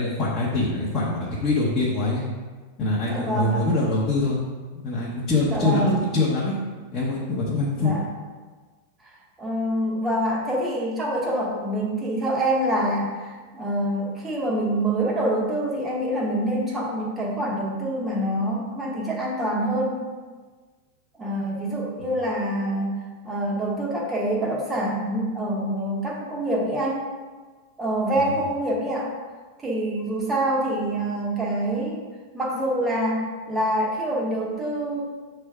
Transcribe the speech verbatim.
khoản hai tỷ, cái khoản tích lũy đầu tiên của anh ấy. Nên là anh cũng mới mới bắt đầu đầu tư thôi, nên là anh cũng chưa chưa nắm được thị trường lắm ấy. Em ơi, tư vấn giúp anh chút. Vâng ạ, thế thì trong cái trường hợp của mình thì theo em là uh, khi mà mình mới bắt đầu đầu tư thì em nghĩ là mình nên chọn những cái khoản đầu tư mà nó mang tính chất an toàn hơn. Uh, ví dụ như là uh, đầu tư các cái bất động sản ở các công nghiệp đi anh, ở ven công nghiệp đi ạ. Thì dù sao thì uh, cái mặc dù là là khi mà mình đầu tư